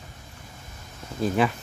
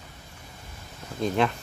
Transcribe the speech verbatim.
nhìn nha.